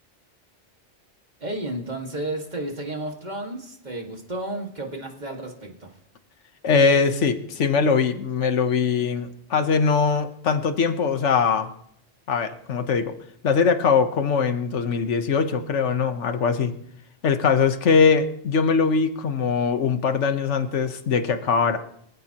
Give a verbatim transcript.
Hey, entonces, ¿te viste Game of Thrones? ¿Te gustó? ¿Qué opinaste al respecto? Eh, sí, sí me lo vi, me lo vi hace no tanto tiempo, o sea, a ver, ¿cómo te digo? La serie acabó como en dos mil dieciocho, creo, ¿no? Algo así. El caso es que yo me lo vi como un par de años antes de que acabara.